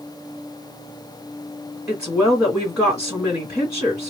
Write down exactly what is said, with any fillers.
It's well that we've got so many pictures.